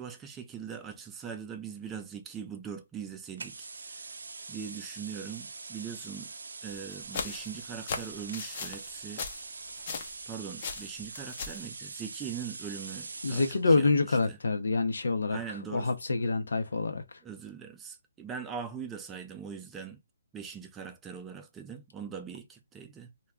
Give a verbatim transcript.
başka şekilde açılsaydı da biz biraz zeki bu dörtlü izleseydik diye düşünüyorum. Biliyorsun e, beşinci karakter ölmüştü hepsi. Pardon, beşinci karakter miydi? Zeki'nin ölümü. Zeki dördüncü karakterdi yani şey olarak. Aynen, doğru. O hapse giren tayfa olarak. Özür dileriz. Ben Ahu'yu da saydım, o yüzden beşinci karakter olarak dedim. Onu da bir ekipteydi.